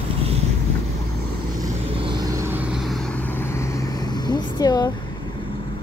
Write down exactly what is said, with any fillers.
Не сделала.